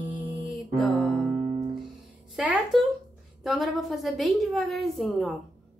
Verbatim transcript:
e dó. Certo? Então agora eu vou fazer bem devagarzinho, ó.